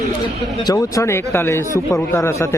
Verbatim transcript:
ચૌદસો ને એકતાલીસ સુપર ઉતારા સાથે